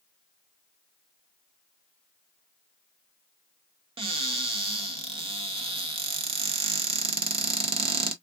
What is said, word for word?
(no speech)